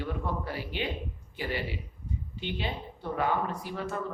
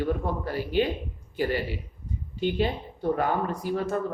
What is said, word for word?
Receiver को हम करेंगे क्रेडिट। ठीक है, तो राम रिसीवर था।